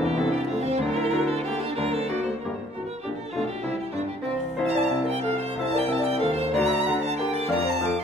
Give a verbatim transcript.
(no speech)